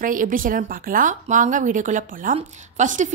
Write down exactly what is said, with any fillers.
Fry எப்படி செய்யலாம்னு பார்க்கலாம். வாங்க வீடியோக்குள்ளே போகலாம். ஃபஸ்ட்டு